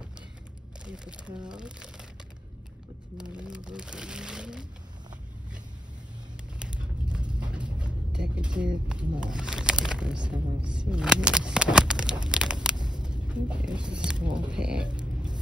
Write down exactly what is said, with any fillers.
Paper towels. What's another decorative moss. First time I've seen this. There's a small pack.